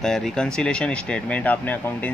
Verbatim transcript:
reconciliation statement आपने accountancy